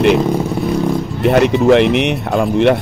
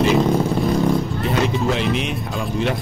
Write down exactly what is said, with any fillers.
Oke, di hari kedua ini alhamdulillah